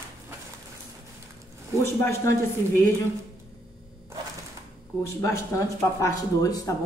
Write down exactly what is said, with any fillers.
Curte bastante esse vídeo. Curte bastante pra parte dois, tá bom?